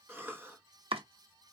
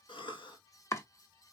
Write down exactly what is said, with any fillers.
(no speech)